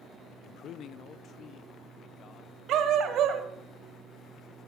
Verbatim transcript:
Pruning an old tree.